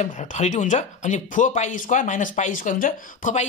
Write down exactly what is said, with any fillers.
thirty two हुन्छ अनि four pi square minus pi square हुन्छ फोर पाई